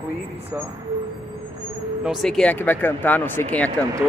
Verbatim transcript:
Não sei quem é que vai cantar, não sei quem é cantor.